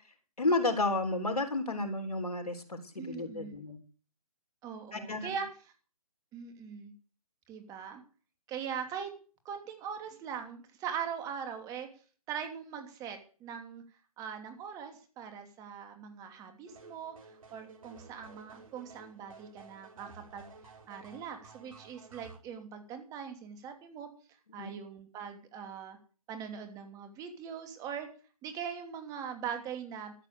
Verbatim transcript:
Eh, magagawa mo, magagampanan mo yung mga responsibilidad Mm. mo. Oo, Kaya kaya mm, 'di ba? Kaya kahit konting oras lang sa araw-araw, eh, try mong mag-set ng, ah, ng oras para sa mga hobbies mo or kung saang mga kung saang bagay ka nakakapag, ah, relax, which is like yung pagkanta, yung sinasabi mo, ah, mm, yung pag, ah, panonood ng mga videos or 'di kaya yung mga bagay na